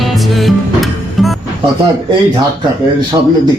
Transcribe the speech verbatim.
অর্থাৎ এই ধাক্কাটা এর সামনের দিকে